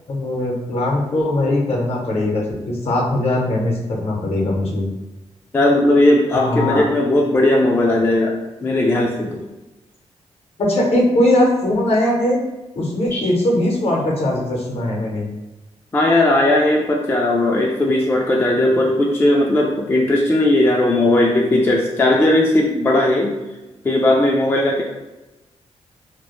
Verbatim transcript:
Plan तो भाई करना पड़ेगा, क्योंकि सात हजार मैनेज करना पड़ेगा मुझे। यार मतलब ये आपके बजट हाँ। में बहुत बढ़िया मोबाइल आ जाएगा मेरे ख्याल से तो। अच्छा, एक कोई यार फोन आया है, उसमें एक सौ बीस वाट का चार्जर सुना है मैंने। हाँ यार आया है, पर क्या एक सौ बीस वाट का चार्जर, पर कुछ मतलब इंटरेस्टिंग नहीं है यार वो मोबाइल के फीचर्स। चार्जर एक सिर्फ बड़ा है, फिर बाद में मोबाइल का